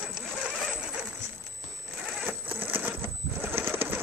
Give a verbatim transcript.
(no speech)